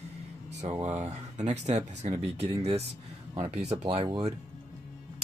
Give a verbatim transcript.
So uh, the next step is going to be getting this on a piece of plywood